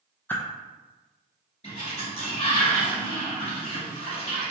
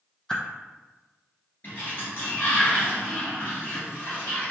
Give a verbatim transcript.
(no speech)